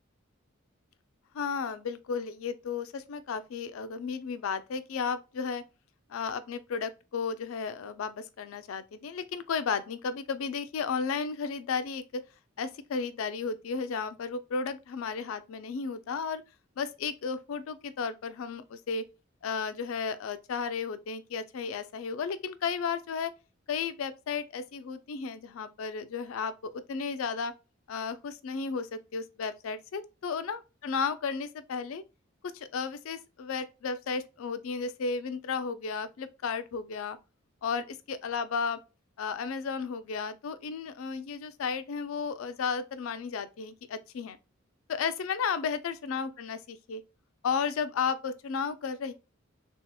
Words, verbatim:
हाँ, बिल्कुल, ये तो सच में काफ़ी अ, गंभीर भी बात है कि आप जो है अ, अपने प्रोडक्ट को जो है अ, वापस करना चाहती थीं। लेकिन कोई बात नहीं, कभी-कभी देखिए ऑनलाइन खरीदारी एक ऐसी खरीदारी होती है जहाँ पर वो प्रोडक्ट हमारे हाथ में नहीं होता और बस एक फ़ोटो के तौर पर हम उसे अ, जो है अ, चाह रहे होते हैं कि अच्छा ये ऐसा ही होगा। लेकिन कई बार जो है कई वेबसाइट ऐसी होती हैं जहाँ पर जो है आप उतने ज़्यादा अ, खुश नहीं हो सकते उस वेबसाइट से। तो ना चुनाव करने से पहले कुछ अ, विशेष वेब वेबसाइट्स होती हैं जैसे मिंत्रा हो गया, फ्लिपकार्ट हो गया और इसके अलावा अ, अमेज़न हो गया। तो इन अ, ये जो साइट हैं वो अ, ज़्यादातर मानी जाती हैं कि अच्छी हैं। तो ऐसे में ना आप बेहतर चुनाव करना सीखिए और जब आप चुनाव कर रही